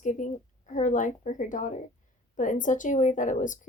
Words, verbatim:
giving her life for her daughter, but in such a way that it was